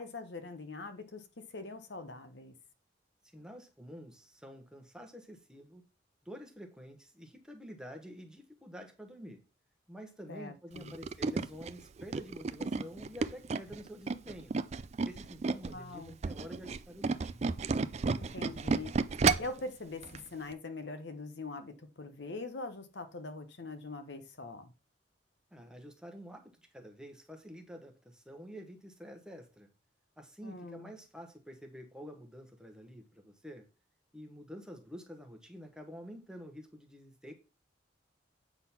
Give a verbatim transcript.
exagerando em hábitos que seriam saudáveis. Sinais comuns são cansaço excessivo, dores frequentes, irritabilidade e dificuldade para dormir. Mas também podem Certo. aparecer lesões, perda de motivação e até queda no seu desempenho. Esses sintomas indicam Uau, que é hora de ajustar o dia. entendi. E ao perceber esses sinais, é melhor reduzir um hábito por vez ou ajustar toda a rotina de uma vez só? Ah, ajustar um hábito de cada vez facilita a adaptação e evita estresse extra. Assim, fica Hum, mais fácil perceber qual a mudança traz alívio para você, e mudanças bruscas na rotina acabam aumentando o risco de desistir.